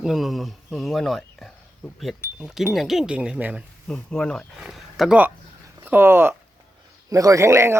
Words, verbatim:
นู่นนู่นนู่นนู่นงัวหน่อยลูกเผ็ดกินอย่างเก่งๆเลยแม่มันนู่นงัวหน่อยแต่ก็ก็ไม่ค่อยแข็งแรงครับ